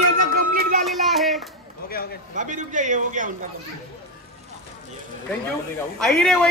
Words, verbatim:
Complete झालेला आहे. Okay okay भाभी रुक जाइए, हो गया उनका कंप्लीट. थँक्यू. आई रे